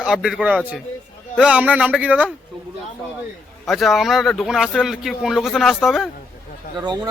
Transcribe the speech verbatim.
Update করা আছে। দাদা আপনার নামটা কি দাদা? আচ্ছা, আপনার দোকানে আসতে গেলে কি কোন লোকেশনে আসতে হবে?